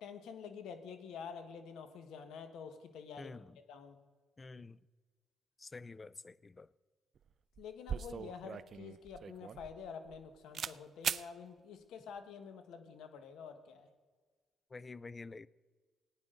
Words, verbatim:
Tension लगी रहती है कि यार अगले दिन ऑफिस जाना है तो उसकी तैयारी कर हम्म। लेता हूँ। हम्म। सही बात, सही बात। लेकिन अब वही है, Pistol हर चीज़ की cracking, take अपने one. फायदे और अपने नुकसान तो होते ही हैं। अब इन- इसके साथ ही हमें मतलब जीना पड़ेगा, और क्या है। वही वही लाइफ।